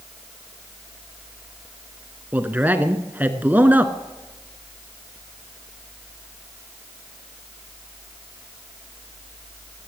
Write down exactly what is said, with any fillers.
Well, the dragon had blown up.